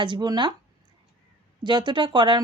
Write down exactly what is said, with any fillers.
ভাজবো না, যতটা করার